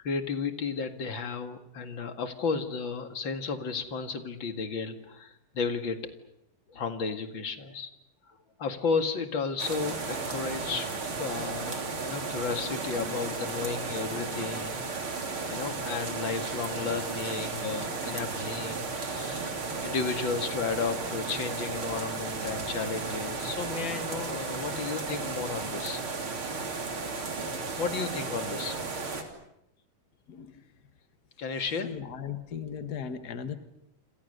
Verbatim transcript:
creativity that they have, and uh, of course the sense of responsibility they get they will get from the educations. Of course it also encourage uh, you know curiosity about the knowing everything, you know and lifelong learning, uh, enabling individuals to adapt to changing environment and challenges. So may I know uh, what do you think more on this? What do you think on this? Can you share? Yeah, I think that the an- another